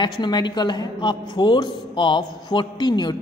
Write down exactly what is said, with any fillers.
next numerical है a force of forty Newton